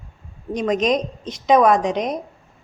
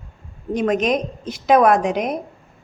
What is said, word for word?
ನಿಮಗೆ ಇಷ್ಟವಾದರೆ